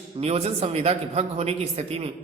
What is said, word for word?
नियोजन संविदा के भंग होने की स्थिति में